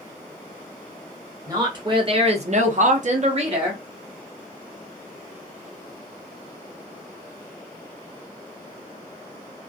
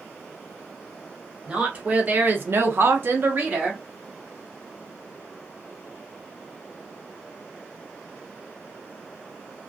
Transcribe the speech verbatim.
Not where there is no heart in the reader.